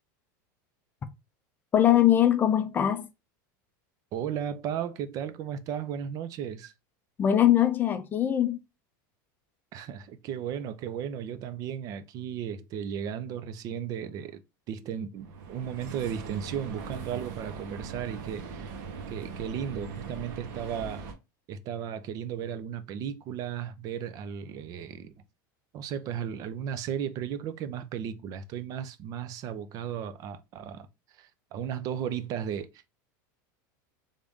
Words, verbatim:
Hola Daniel, ¿cómo estás? Hola Pau, ¿qué tal? ¿Cómo estás? Buenas noches. Buenas noches aquí. Qué bueno, qué bueno. Yo también aquí este, llegando recién de, de disten- un momento de distensión, buscando algo para conversar y qué, qué, qué lindo. Justamente estaba, estaba queriendo ver alguna película, ver al, eh, no sé, pues al- alguna serie, pero yo creo que más película. Estoy más, más abocado a, a, a unas dos horitas